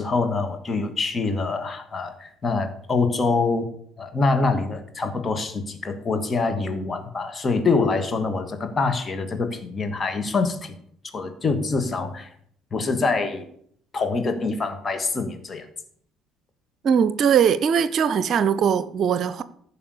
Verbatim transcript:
后呢，我就有去了呃那欧洲呃那那里的差不多十几个国家游玩吧，所以对我来说呢，我这个大学的这个体验还算是挺不错的，就至少不是在同一个地方待四年这样子。嗯，对，因为就很像，如果我的话。